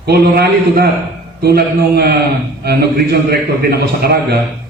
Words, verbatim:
Colorado to that. Tulad nung uh, uh, nag-regional director din ako sa Caraga,